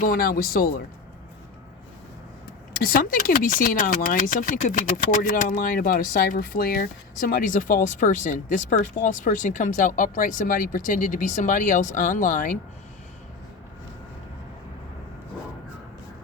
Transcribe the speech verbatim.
going on with solar. Something can be seen online. Something could be reported online about a cyber flare. Somebody's a false person. This per false person comes out upright. Somebody pretended to be somebody else online.